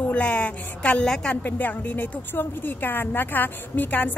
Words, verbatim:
ดูแลกันและกันเป็นอย่างดีในทุกช่วงพิธีการนะคะมีการ